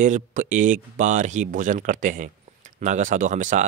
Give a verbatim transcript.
सिर्फ एक बार ही भोजन करते हैं। नागा साधु हमेशा